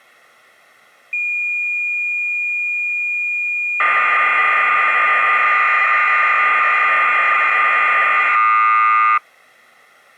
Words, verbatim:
(no speech)